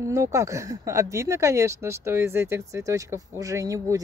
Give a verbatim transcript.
Ну как, обидно, конечно, что из этих цветочков уже не будет